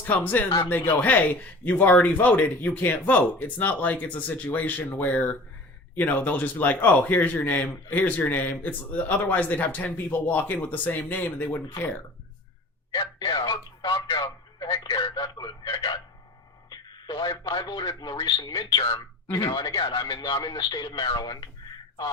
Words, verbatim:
comes in and they go, hey, you've already voted, you can't vote. It's not like it's a situation where, you know, they'll just be like, oh, here's your name, here's your name. It's otherwise they'd have ten people walk in with the same name and they wouldn't care. Yep, yeah. Vote for Tom Jones. The heck cares? Absolutely. I got it. So I, I voted in the recent midterm, you mm-hmm. know, and again, I'm in I'm in the state of Maryland.